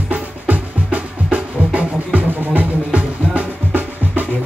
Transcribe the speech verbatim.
Poco a poquito, como digo,